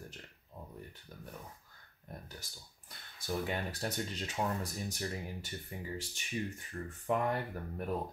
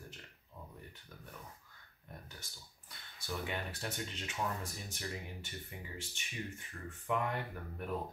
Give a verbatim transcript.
digit all the way to the middle and distal. So again, extensor digitorum is inserting into fingers two through five, the middle